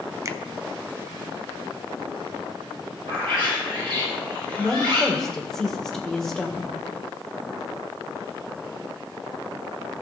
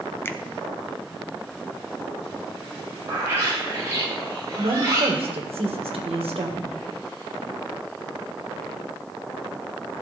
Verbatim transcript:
When faced, it ceases to be a stone.